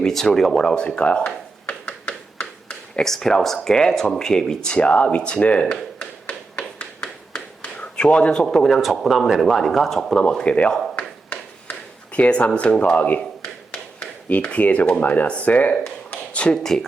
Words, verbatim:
위치를 우리가 뭐라고 쓸까요? 엑스피라고 쓸게. 전피의 위치야. 위치는 주어진 속도 그냥 적분하면 되는 거 아닌가? 적분하면 어떻게 돼요? t의 삼승 더하기 이 티의 제곱 마이너스 칠 티.